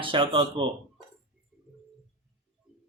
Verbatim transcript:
Shoutout po.